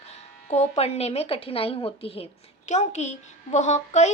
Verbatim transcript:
को पढ़ने में कठिनाई होती है, क्योंकि वह कई